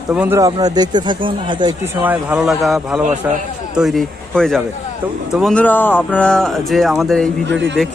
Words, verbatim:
তো বন্ধুরা আপনারা দেখতে থাকুন, হয়তো একটি সময় ভালো লাগা ভালোবাসা তৈরি হয়ে যাবে। তো তো বন্ধুরা আপনারা যে আমাদের এই ভিডিওটি দেখ